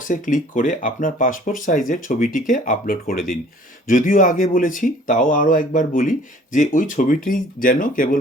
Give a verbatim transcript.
বক্সে ক্লিক করে আপনার পাসপোর্ট সাইজের ছবিটিকে আপলোড করে দিন। যদিও আগে বলেছি, তাও আরও একবার বলি যে ওই ছবিটি যেন কেবল